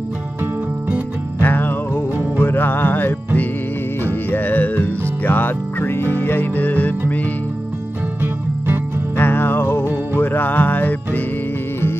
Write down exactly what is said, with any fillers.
How would I be as God created me? How would I be